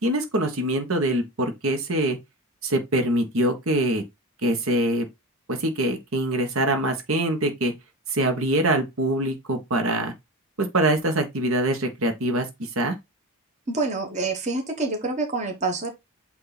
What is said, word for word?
¿Tienes conocimiento del por qué se se permitió que que se, pues sí, que que ingresara más gente, que se abriera al público para, pues, para estas actividades recreativas quizá? Bueno, eh, fíjate que yo creo que con el paso